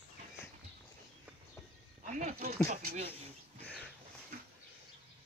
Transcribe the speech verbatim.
I'm gonna throw the fucking wheel at you.